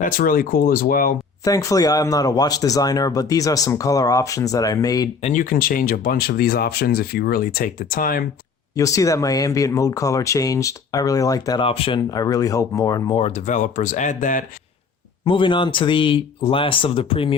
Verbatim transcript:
That's really cool as well. Thankfully, I am not a watch designer, but these are some color options that I made, and you can change a bunch of these options if you really take the time. You'll see that my ambient mode color changed. I really like that option. I really hope more and more developers add that. Moving on to the last of the premium